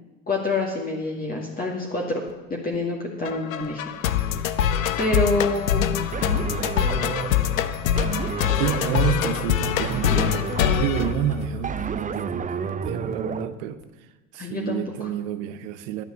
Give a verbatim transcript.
cuatro horas y media llegas, tal vez cuatro, dependiendo que tal uno maneje. Pero... Ay, yo tampoco. He tenido viajes así, la